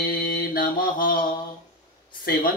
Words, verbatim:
नमः सेवन